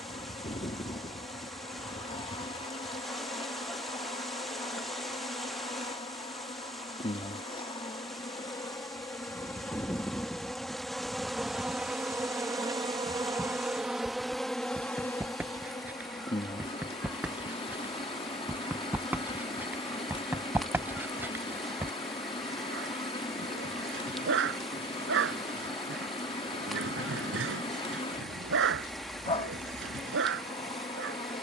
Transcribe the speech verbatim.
(no speech)